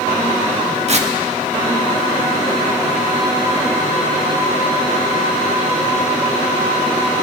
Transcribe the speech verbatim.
(no speech)